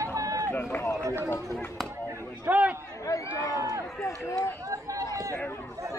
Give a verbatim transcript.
Strike!